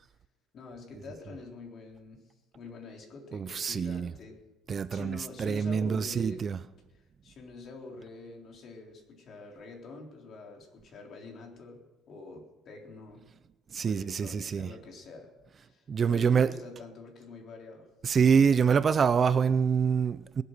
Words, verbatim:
No, es que Sí, sí, Teatrón sí. es muy buen, muy buena discoteca, Uf, es sí. gigante. Si Teatrón es uno, si uno se tremendo aburre, sitio. si uno se aburre, no sé, escuchar reggaetón, pues va a escuchar vallenato o tecno, Sí, sí, sí, sí, electrónica, sí. lo que sea. Yo me, Entonces yo no me me, gusta tanto porque es muy variado. sí, yo me lo pasaba abajo en